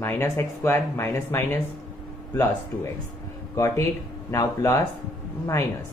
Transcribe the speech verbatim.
minus x square minus minus plus two x. Got it? Now plus minus